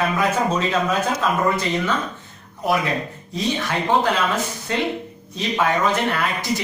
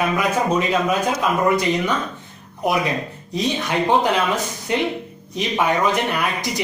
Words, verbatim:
Temperature body temperature control ചെയ്യുന്ന organ. ഈ ഹൈപ്പോതലാമസിൽ ഈ പൈറോജൻ ആക്ട്